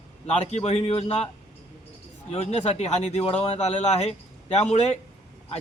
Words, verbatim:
लाडकी बहीण योजना योजनेसाठी हा निधी वळवण्यात आलेला आहे। त्यामुळे